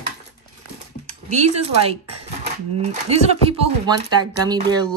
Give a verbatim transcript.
These is like, these are the people who want that gummy bear look.